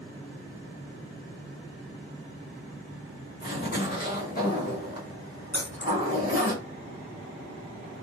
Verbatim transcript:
(no speech)